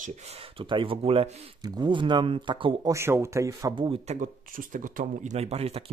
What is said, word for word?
Tutaj w ogóle główną taką osią tej fabuły tego szóstego tomu i najbardziej takim